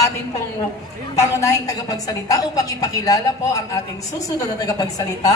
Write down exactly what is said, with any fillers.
Ating pong pangunahing tagapagsalita upang ipakilala po ang ating susunod na tagapagsalita.